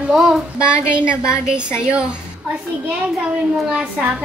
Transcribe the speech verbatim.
mo, bagay na bagay sa'yo. O sige, gawin mo nga sa akin.